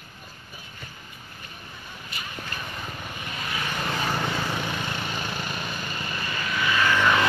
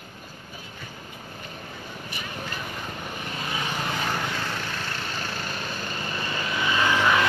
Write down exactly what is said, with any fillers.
(no speech)